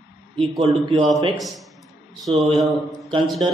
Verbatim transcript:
equal to q of x. So we have consider